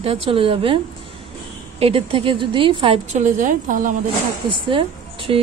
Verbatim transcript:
এটা চলে যাবে, এটার থেকে যদি ফাইভ চলে যায় তাহলে আমাদের থাকতেছে